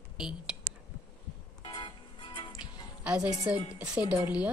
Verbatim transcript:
eight. As I said, said earlier,